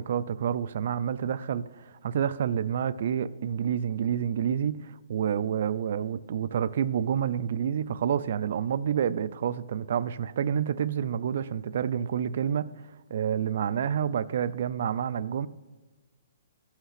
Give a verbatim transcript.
تكرار تكرار وسماع، عمال تدخل عمال تدخل لدماغك ايه انجليزي انجليزي انجليزي و و و وت- وتراكيب وجمل انجليزي. فخلاص يعني الانماط دي بقت بقت خلاص انت متع- مش محتاج ان انت تبذل مجهود عشان تترجم كل كلمة آه، لمعناها وبعد كده تجمع معنى الجملة.